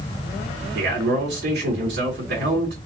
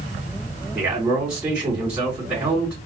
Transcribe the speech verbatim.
The Admiral stationed himself at the helm